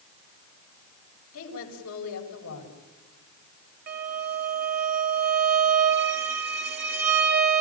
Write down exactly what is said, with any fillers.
Kate went slowly up the walk.